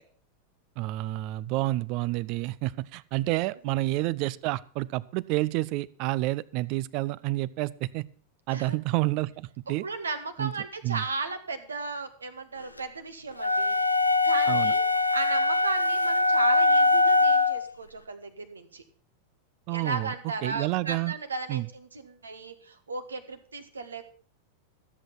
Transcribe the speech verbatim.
ఆ! బావుంది. బావుందిది. అంటే మనం ఏదో జస్ట్ అప్పటికప్పుడు తేల్చేసి, ఆ! లేదు నేను తీసుకెళ్ళను అని జెప్పేస్తే అదంతా ఉండదు కాబట్టి ఇప్పుడు నమ్మకం కొంచెం అంటే హ్మ్. చాలా పెద్ద ఏమంటారు? పెద్ద విషయమండి. కానీ అవును. ఆ నమ్మకాన్ని మనం చాలా ఈజీగా గెయిన్ చేసుకోవచ్చు ఒకళ్ళ దగ్గర నుంచి. ఓహ్! ఓకే. ఎలాగంటారా? ఎలాగా? ఇప్పుడన్నాను గదా! హ్మ్. నేను చిన్న చిన్నయి ఓకే. ట్రిప్ తీసుకెళ్ళే